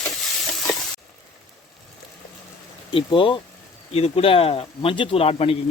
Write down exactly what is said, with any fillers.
இப்போது இது கூட மஞ்சத்தூள் ஆட் பண்ணிக்கிங்க.